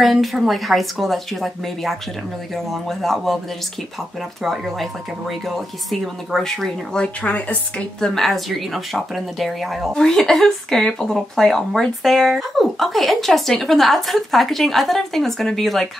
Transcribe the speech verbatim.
friend from like high school that you like maybe actually didn't really get along with that well, but they just keep popping up throughout your life, like everywhere you go. Like you see them in the grocery and you're like trying to escape them as you're, you know, shopping in the dairy aisle. Escape, a little play on words there. Oh, okay, interesting. From the outside of the packaging, I thought everything was going to be like